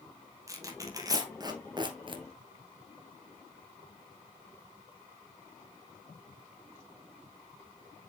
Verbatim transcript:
(no speech)